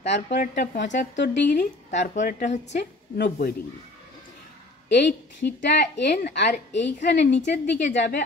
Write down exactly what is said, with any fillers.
তারপরেরটা পঁচাত্তর ডিগ্রি, তারপরেরটা হচ্ছে নব্বই ডিগ্রি। এই থিটা এন আর এইখানে নিচের দিকে যাবে